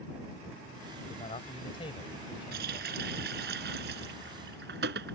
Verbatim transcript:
You're not offering me the table. Change it.